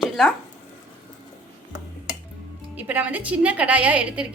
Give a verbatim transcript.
விட்டுடலாம். இப்போ நான் வந்து சின்ன கடாயாக எடுத்திருக்கேன்.